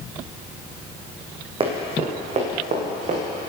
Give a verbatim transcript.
(no speech)